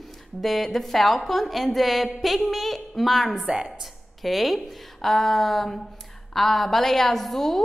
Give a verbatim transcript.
the, the falcon and the pygmy marmoset, ok? Um, a baleia azul